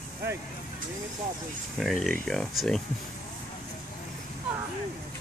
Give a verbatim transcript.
Hey, bring me the ball, please. There you go. See?